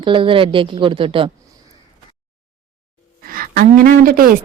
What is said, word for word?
ഉള്ളത് റെഡിയാക്കി കൊടുത്തു കേട്ടോ. അങ്ങനെ അവൻ്റെ ടേസ്റ്റ്